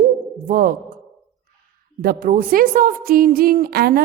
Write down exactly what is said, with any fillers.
work. The process of changing energy